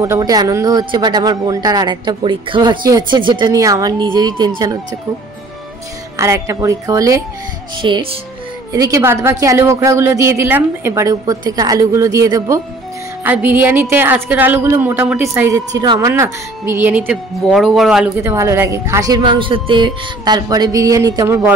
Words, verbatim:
মোটামুটি আনন্দ হচ্ছে, বাট আমার বোনটার আর একটা পরীক্ষা বাকি আছে যেটা নিয়ে আমার নিজেরই টেনশন হচ্ছে খুব। আর একটা পরীক্ষা হলে শেষ। এদিকে বাদ বাকি আলু বোখরাগুলো দিয়ে দিলাম, এবারে উপর থেকে আলুগুলো দিয়ে দেবো। আর বিরিয়ানিতে আজকের আলুগুলো মোটামুটি সাইজের ছিল। আমার না বিরিয়ানিতে বড় বড় আলু খেতে ভালো লাগে, খাসির মাংসতে, তারপরে বিরিয়ানিতে আমার বড়